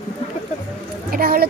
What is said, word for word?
এটা হলো